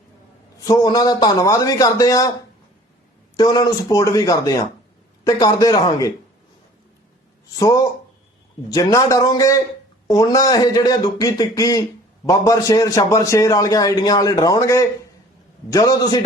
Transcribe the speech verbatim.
ਸੋ ਉਹਨਾਂ ਦਾ ਧੰਨਵਾਦ ਵੀ ਕਰਦੇ ਆ ਤੇ ਉਹਨਾਂ ਨੂੰ ਸਪੋਰਟ ਵੀ ਕਰਦੇ ਆ ਤੇ ਕਰਦੇ ਰਹਾਂਗੇ। ਸੋ ਜਿੰਨਾ ਡਰੋਗੇ ਉਹਨਾਂ ਇਹ ਜਿਹੜੇ ਦੁੱਕੀ ਤਿੱਕੀ ਬੱਬਰ ਸ਼ੇਰ ਛੱਬਰ ਸ਼ੇਰ ਵਾਲੀਆਂ ਆਈਡੀਆਂ ਵਾਲੇ ਡਰਾਉਣਗੇ। ਜਦੋਂ ਤੁਸੀਂ